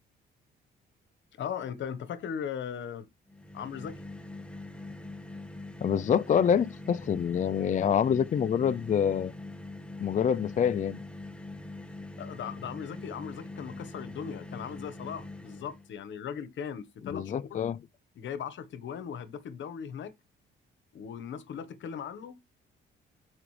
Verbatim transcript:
اه، انت انت فاكر آه، عمرو زكي؟ بالظبط، اه اللعيبة بتستسهل يعني، يعني عمرو زكي مجرد مجرد مثال يعني. لا، ده ده عمرو زكي عمرو زكي كان مكسر الدنيا، كان عامل زي صلاح بالظبط. يعني الراجل كان في ثلاث بالظبط شهور اه. جايب عشر تجوان وهداف الدوري هناك، والناس كلها بتتكلم عنه.